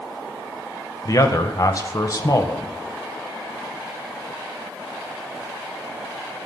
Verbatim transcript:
The other asked for a small one.